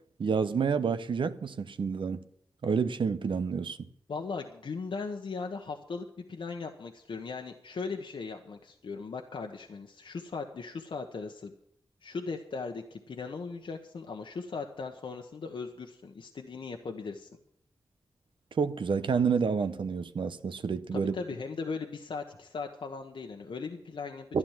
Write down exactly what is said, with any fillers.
Yazmaya başlayacak mısın şimdiden? Öyle bir şey mi planlıyorsun? Valla günden ziyade haftalık bir plan yapmak istiyorum. Yani şöyle bir şey yapmak istiyorum. Bak kardeşim Enis, şu saatle şu saat arası şu defterdeki plana uyacaksın ama şu saatten sonrasında özgürsün. İstediğini yapabilirsin. Çok güzel. Kendine de alan tanıyorsun aslında sürekli Tabii böyle. tabii, hem de böyle bir saat iki saat falan değil. Hani öyle bir plan yapacağım.